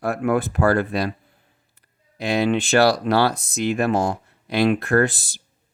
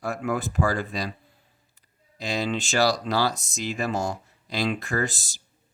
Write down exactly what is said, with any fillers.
utmost part of them, and shall not see them all, and curse